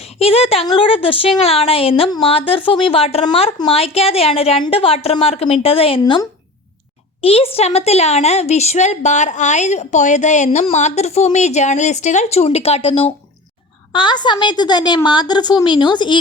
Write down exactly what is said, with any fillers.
ഇത് തങ്ങളുടെ ദൃശ്യങ്ങളാണ് എന്നും മാതൃഭൂമി വാട്ടർമാർക്ക് മായ്ക്കാതെയാണ് രണ്ട് വാട്ടർമാർക്കും ഇട്ടത് എന്നും ഈ ശ്രമത്തിലാണ് വിഷ്വൽ ബാർ ആയി പോയത് എന്നും മാതൃഭൂമി ജേർണലിസ്റ്റുകൾ ചൂണ്ടിക്കാട്ടുന്നു. ആ സമയത്ത് തന്നെ മാതൃഭൂമി ന്യൂസ് ഈ